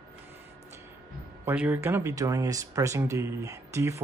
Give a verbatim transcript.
What you're gonna be doing is pressing the D four